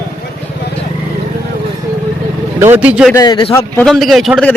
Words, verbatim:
ঐতিহ্য এটা সব প্রথম থেকে ছোট থেকে